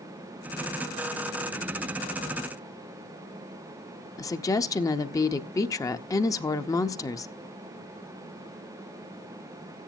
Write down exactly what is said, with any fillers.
a suggestion of the Vedic Vitra and his horde of monsters.